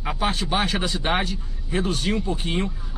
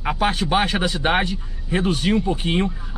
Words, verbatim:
a parte baixa da cidade, reduzir um pouquinho